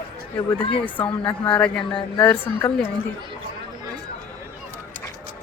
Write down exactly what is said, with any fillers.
એ બધું છે. સોમનાથ મહારાજાના દર્શન કરી લે અહીંથી.